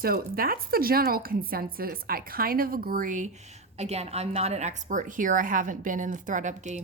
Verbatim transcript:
So that's the general consensus. I kind of agree. Again, I'm not an expert here. I haven't been in the ThredUp game